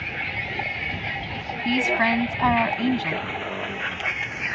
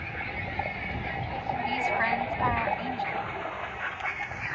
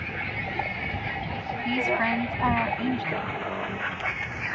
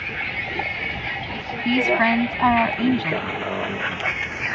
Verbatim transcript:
These friends are angels.